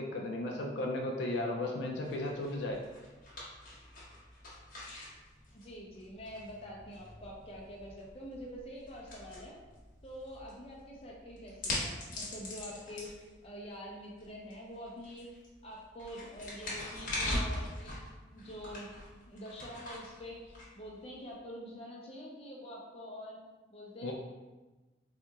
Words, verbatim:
दिक्कत नहीं, मैं सब करने को तैयार हूँ, बस मैं इनसे पीछा छूट जाए। जी जी, मैं बताती हूँ आपको आप क्या क्या कर सकते हो। मुझे बस एक और सवाल है। तो अभी आपकी सर्किल कैसी है, मतलब जो आपके अ, यार मित्र हैं वो अभी आपको अ, ये ईद या जो दशहरा है उस पे बोलते हैं कि आपको रुक जाना चाहिए, कि वो आपको और बोलते वो हैं?